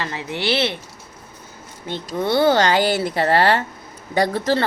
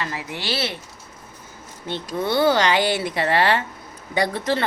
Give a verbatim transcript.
అన్నది నీకు ఆయ్ అయింది కదా, దగ్గుతున్నా